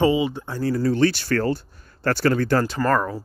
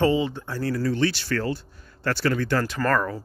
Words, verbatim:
told I need a new leach field. That's going to be done tomorrow.